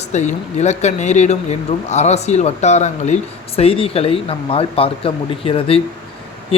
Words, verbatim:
இழக்க நேரிடும் என்றும் அரசியல் வட்டாரங்களில் செய்திகளை நம்மால் பார்க்க முடிகிறது.